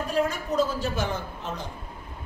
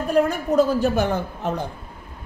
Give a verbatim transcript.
வேணால் கூட கொஞ்சம் பலம், அவ்வளோ.